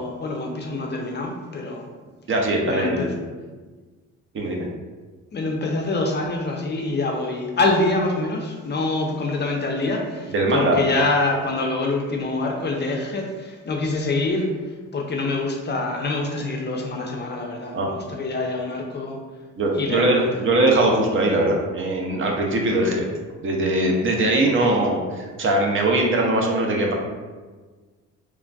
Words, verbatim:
Bueno, One Piece aún no he terminado, pero Ya, sí, también. Dime, dime. me lo empecé hace dos años o así y ya voy al día más o menos, no completamente al día, ¿Del manga? porque ya cuando acabó el último arco, el de Egghead, no quise seguir porque no me gusta, no me gusta seguirlo semana a semana, la verdad. Me Ah. gusta que ya haya un arco Yo, y yo le, ver. yo le he dejado justo ahí, la verdad, en- al principio del G. Desde, desde ahí no. O sea, me voy enterando más o menos de qué pasa.